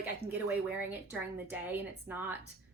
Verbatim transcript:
like I can get away wearing it during the day and it's not